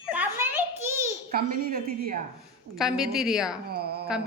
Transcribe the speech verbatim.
കമ്പനിയിലെ തിരിയാ കമ്പി തിരിയാ